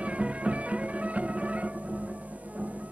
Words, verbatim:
(no speech)